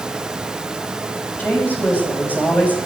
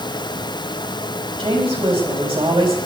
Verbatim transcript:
James Wisdom was always